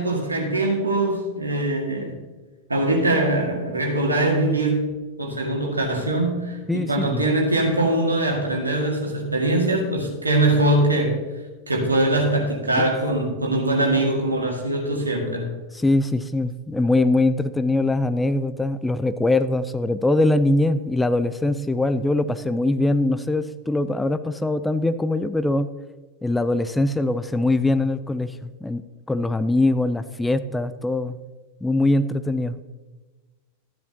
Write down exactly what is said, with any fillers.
busca tiempos. Eh, ahorita recordar es vivir por segunda ocasión. Sí, Cuando sí. tiene tiempo uno de aprender de esas experiencias, pues qué mejor que, que puedas platicar con, con un buen amigo como lo has sido tú siempre. Sí, sí, sí. Es muy, muy entretenido las anécdotas, los recuerdos, sobre todo de la niñez y la adolescencia igual. Yo lo pasé muy bien. No sé si tú lo habrás pasado tan bien como yo, pero en la adolescencia lo pasé muy bien en el colegio, en- con los amigos, en las fiestas, todo. Muy, muy entretenido.